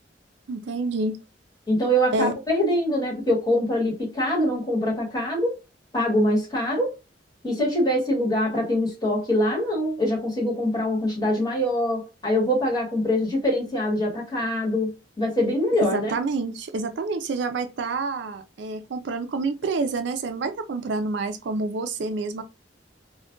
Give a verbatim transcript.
Entendi. Então eu É. acabo perdendo, né, porque eu compro ali picado, não compro atacado, pago mais caro, e se eu tivesse lugar para ter um estoque lá, não, eu já consigo comprar uma quantidade maior, aí eu vou pagar com preço diferenciado de atacado, vai ser bem melhor, né? Exatamente, exatamente. Você já vai estar, eh, comprando como empresa, né, você não vai estar comprando mais como você mesma